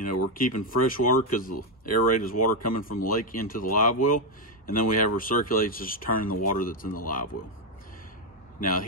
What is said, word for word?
You know, we're keeping fresh water because the aerate is water coming from the lake into the live well, and then we have recirculates just turning the water that's in the live well. Now